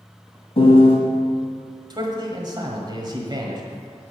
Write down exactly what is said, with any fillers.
Swiftly and silently as he vanished,